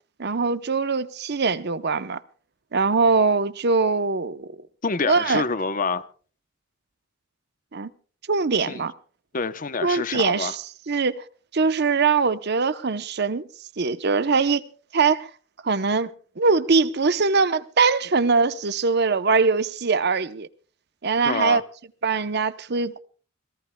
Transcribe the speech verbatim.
然后周六七点就关门，然后就重点是什么吗？啊，重点嘛？对，重点是啥？重点是就是让我觉得很神奇，就是他一他可能目的不是那么单纯的只是为了玩游戏而已，原来还要去帮人家推